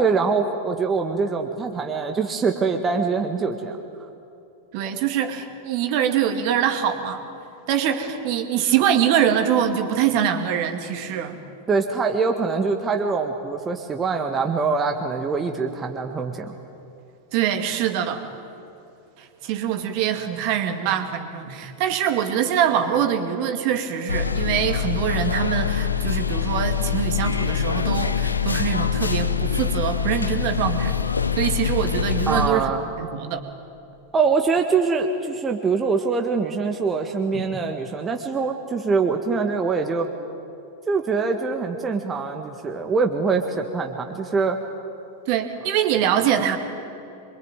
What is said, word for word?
对，然后我觉得我们这种不太谈恋爱，就是可以单身很久这样。对，就是一个人就有一个人的好嘛。但是你你习惯一个人了之后，你就不太想两个人。其实，对他也有可能就是他这种，比如说习惯有男朋友，他可能就会一直谈男朋友这样。对，是的。其实我觉得这也很看人吧，反正。但是我觉得现在网络的舆论确实是因为很多人他们就是比如说情侣相处的时候都都是那种特别不负责、不认真的状态，所以其实我觉得舆论都是很反驳的。啊哦，我觉得就是就是，比如说我说的这个女生是我身边的女生，但其实我就是我听了这个，我也就就觉得就是很正常，就是我也不会审判她，就是对，因为你了解她。